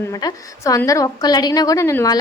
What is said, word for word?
అనమాట. సో అందరూ ఒక్కళ్ళు అడిగినా కూడా నేను వాళ్ళ